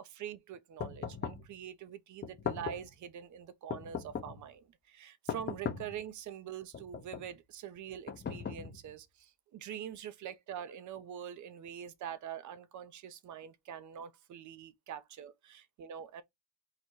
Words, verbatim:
afraid to acknowledge, and creativity that lies hidden in the corners of our mind. From recurring symbols to vivid, surreal experiences, dreams reflect our inner world in ways that our unconscious mind cannot fully capture. You know,